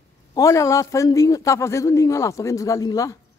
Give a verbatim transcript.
Olha lá, tá fazendo ninho, tá fazendo ninho, olha lá, tô vendo os galinhos lá.